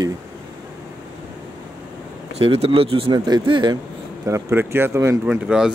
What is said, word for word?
చరిత్రలో చూసినట్టయితే తన ప్రఖ్యాతమైనటువంటి రాజు